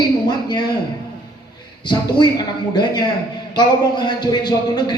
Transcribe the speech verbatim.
umatnya, satuin anak mudanya. Kalau mau ngehancurin suatu negeri